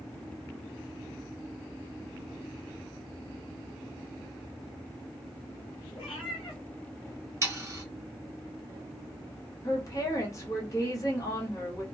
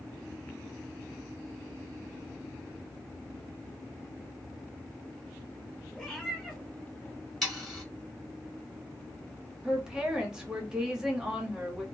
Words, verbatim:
Her parents were gazing on her with